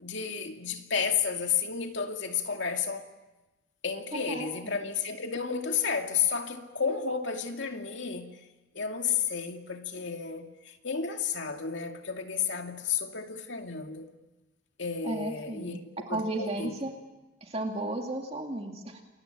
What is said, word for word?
de, de peças assim e todos eles conversam entre eles. E Uhum. pra mim sempre deu muito certo. Só que com roupa de dormir, eu não sei, porque. E é engraçado, né? Porque eu peguei esse hábito super do Fernando. É, É, filho. A e quando convivência são boas ou são ruins.